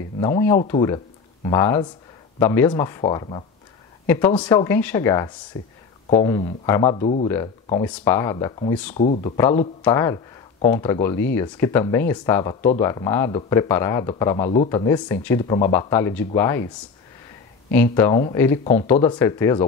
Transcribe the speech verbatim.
não em altura, mas da mesma forma. Então, se alguém chegasse com armadura, com espada, com escudo, para lutar contra Golias, que também estava todo armado, preparado para uma luta nesse sentido, para uma batalha de iguais, então ele com toda certeza,